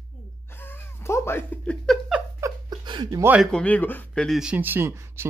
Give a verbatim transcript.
Toma aí. E morre comigo. Feliz, Tintim.